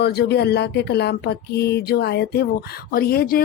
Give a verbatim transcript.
और जो भी अल्लाह के कलाम पाक की जो आयत है वो, और ये जो